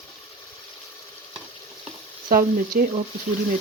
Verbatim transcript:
साबुत मिर्चें और कसूरी मेथी